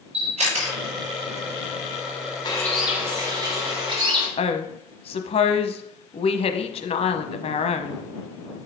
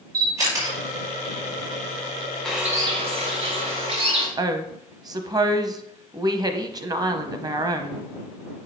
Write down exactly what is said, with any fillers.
Oh, suppose we had each an island of our own.